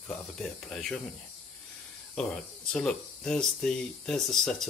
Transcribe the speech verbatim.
Got to have a bit of pleasure, haven't you? Alright, so look, there's the there's the setup